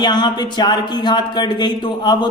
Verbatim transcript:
यहाँ पे चार की घात कट गई तो अब